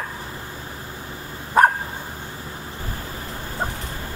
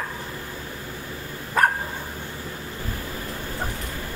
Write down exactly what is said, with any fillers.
(no speech)